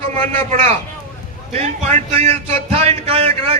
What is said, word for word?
तो मानना पड़ा। तीन पॉइंट तो ये चौथा इनका एक रह